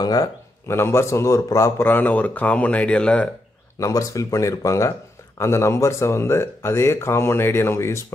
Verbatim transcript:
இந்த நம்பர்ஸ் வந்து ஒரு ப்ராப்பரான ஒரு காமன் ஐடியாவில் நம்பர்ஸ் ஃபில் பண்ணியிருப்பாங்க. அந்த நம்பர்ஸை வந்து அதே காமன் ஐடியா நம்ம யூஸ்